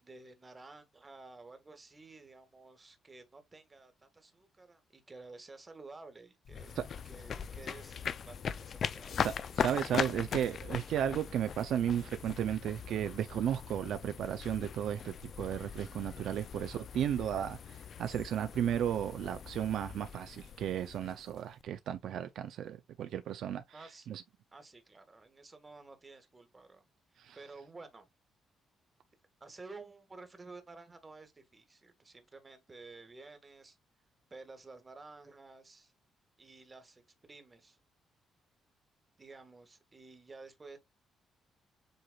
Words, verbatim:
de naranja o algo así, digamos, que no tenga tanta azúcar y que a la vez sea saludable y que, Sa- y que, y que es bastante saludable. sa- ¿Sabes? ¿Sabes? Es que, es que algo que me pasa a mí muy frecuentemente es que desconozco la preparación de todo este tipo de refrescos naturales, por eso tiendo a, a seleccionar primero la opción más, más fácil, que son las sodas, que están pues al alcance de, de cualquier persona. Ah, sí, No sé- ah, sí, claro, en eso no, no tienes culpa, bro. Pero bueno, hacer un refresco de naranja no es difícil. Simplemente vienes, pelas las naranjas y las exprimes, digamos, y ya después